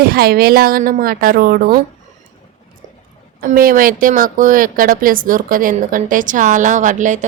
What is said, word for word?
Highway లాగా అన్నమాట road. మేమైతే మాకు ఎక్కడ ప్లేస్ దొరకదు, ఎందుకంటే చాలా వడ్లు అయితే